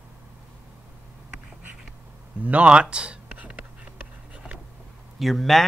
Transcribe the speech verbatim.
not your math.